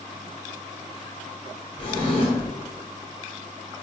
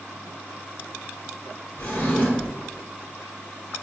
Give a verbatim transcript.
(no speech)